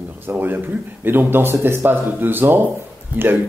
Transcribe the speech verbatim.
ça ne me revient plus. Mais donc dans cet espace de deux ans, il a eu